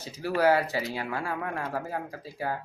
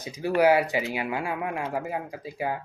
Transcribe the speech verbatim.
di luar jaringan mana-mana, tapi kan ketika